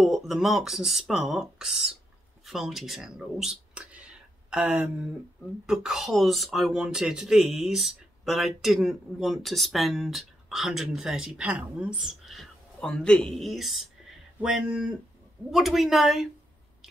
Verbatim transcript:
bought the Marks and Sparks farty sandals um, because I wanted these, but I didn't want to spend one hundred and thirty pounds on these when, what do we know?